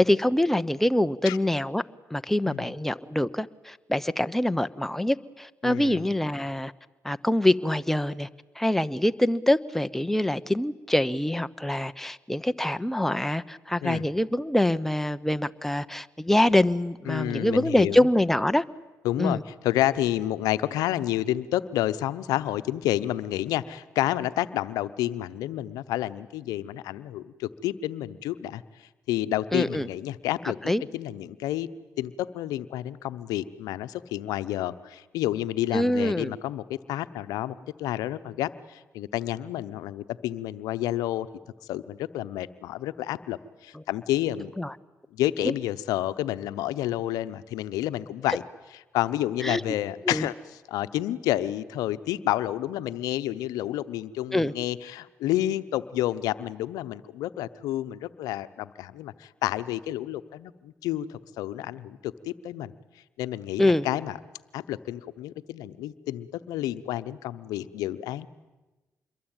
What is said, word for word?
Vậy thì không biết là những cái nguồn tin nào á, mà khi mà bạn nhận được á, bạn sẽ cảm thấy là mệt mỏi nhất? Ơ, ví dụ Ừm. như là, à, công việc ngoài giờ nè, hay là những cái tin tức về, kiểu như là, chính trị, hoặc là những cái thảm họa, hoặc là Ừm. những cái vấn đề mà về mặt, à, gia đình, mà những cái Ừm, mình vấn đề hiểu. chung này nọ đó? Đúng rồi, Ừm. thực ra thì một ngày có khá là nhiều tin tức đời sống, xã hội, chính trị, nhưng mà mình nghĩ nha, cái mà nó tác động đầu tiên mạnh đến mình nó phải là những cái gì mà nó ảnh hưởng trực tiếp đến mình trước đã. Thì đầu Ừm, tiên mình ừm, nghĩ nha, cái áp hợp lực nhất lý. đó chính là những cái tin tức nó liên quan đến công việc mà nó xuất hiện ngoài giờ. Ví dụ như mình đi làm về đi, Ừm. mà có một cái task nào đó, một cái deadline đó rất là gấp, thì người ta nhắn mình hoặc là người ta ping mình qua Zalo thì thực sự mình rất là mệt mỏi và rất là áp lực. Ừm, Thậm chí, ừm, đúng rồi, giới trẻ biết. bây giờ sợ cái bệnh là mở Zalo lên mà, thì mình nghĩ là mình cũng vậy. Còn ví dụ như là về, Ừm. ờ, chính trị, thời tiết, bão lũ, đúng là mình nghe ví dụ như lũ lụt miền Trung mình Ừm. nghe liên tục dồn dập, mình đúng là mình cũng rất là thương, mình rất là đồng cảm. Nhưng mà tại vì cái lũ lụt đó nó cũng chưa thực sự nó ảnh hưởng trực tiếp tới mình, nên mình nghĩ là Ừm. cái mà áp lực kinh khủng nhất đó chính là những cái tin tức nó liên quan đến công việc, dự án.